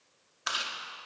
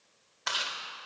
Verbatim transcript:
(no speech)